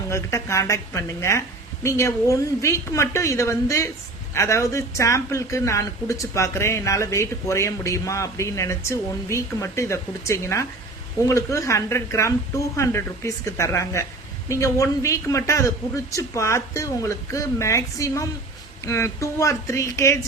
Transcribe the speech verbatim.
உங்ககிட்ட காண்டாக்ட் பண்ணுங்க. நீங்க ஒன் வீக் மட்டும் இதை வந்து அதாவது சாம்பிளுக்கு நான் குடிச்சு பாக்குறேன், என்னால வெயிட் குறைய முடியுமா அப்படின்னு நினைச்சு ஒன் வீக் மட்டும் இதை குடிச்சீங்கன்னா உங்களுக்கு ஹண்ட்ரட் கிராம் டூ ஹண்ட்ரட் ருபீஸ்க்கு தர்றாங்க. நீங்க ஒன் வீக் மட்டும் அதை குடிச்சு பார்த்து உங்களுக்கு maximum two R three KG